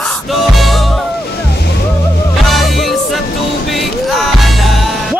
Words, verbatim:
Dahil sa tubig alay